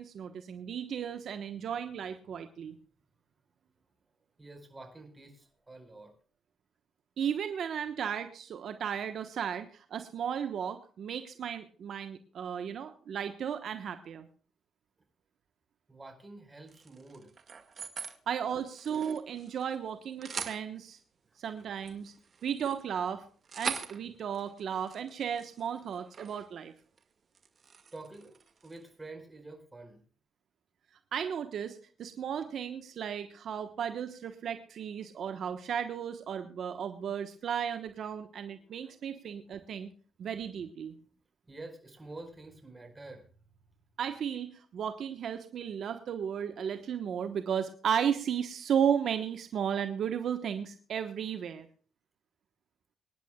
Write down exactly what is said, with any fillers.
noticing details, and enjoying life quietly. Yes, walking teaches a lot. Even when I'm tired, so uh, tired or sad, a small walk makes my mind, uh, you know, lighter and happier. Walking helps mood. I also enjoy walking with friends. Sometimes we talk, laugh, and we talk, laugh, and share small thoughts about life. Talking with friends is a fun. I notice the small things like how puddles reflect trees or how shadows or b- of birds fly on the ground, and it makes me think, uh, think very deeply. Yes, small things matter. I feel walking helps me love the world a little more because I see so many small and beautiful things everywhere.